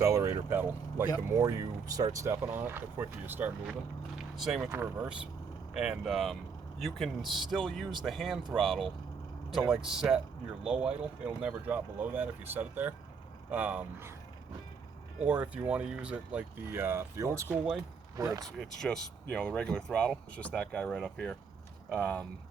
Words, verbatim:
accelerator pedal. Like yep. the more you start stepping on it, the quicker you start moving. Same with the reverse. And um, you can still use the hand throttle to yeah. like set your low idle. It'll never drop below that if you set it there. Um, or if you want to use it like the uh, the old school way, where yep. it's it's just, you know, the regular throttle. It's just that guy right up here. Um,